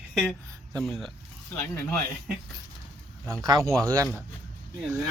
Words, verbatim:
จำนี่แหละหลังหน่อยหลังข้าวหัวเพื่อนล่ะ